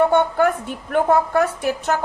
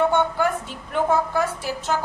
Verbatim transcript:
Staphylococcus, Diplococcus, Tetracoccus